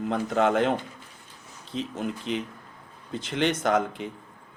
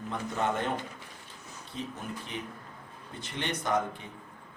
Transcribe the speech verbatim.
मंत्रालयों की उनके पिछले साल के